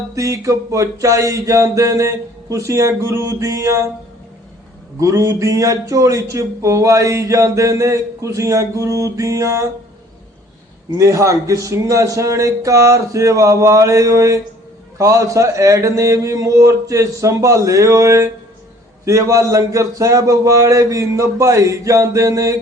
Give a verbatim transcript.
ਤੀਕ ਪਹੁੰਚਾਈ ਜਾਂਦੇ ਨੇ ਖੁਸ਼ੀਆਂ ਗੁਰੂ ਦੀਆਂ ਗੁਰੂ ਦੀਆਂ ਝੋਲੀ ਚ ਪਵਾਈ ਜਾਂਦੇ ਨੇ ਖੁਸ਼ੀਆਂ ਗੁਰੂ ਦੀਆਂ ਨਿਹੰਗ ਸਿੰਘਾਂ ਸਣੇ ਕਾਰ ਸੇਵਾ ਵਾਲੇ ਹੋਏ ਖਾਲਸਾ ਐਡ ਨੇ ਵੀ ਮੋਰਚੇ ਸੰਭਾਲੇ ਹੋਏ सेवा लंगर साहब वाले भी निभाई जाते ने।